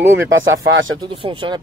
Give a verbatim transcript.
volume, passar faixa, tudo funciona